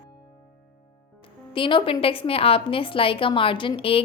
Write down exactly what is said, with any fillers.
तीनों pin takes में आपने सिलाई का मार्जिन एक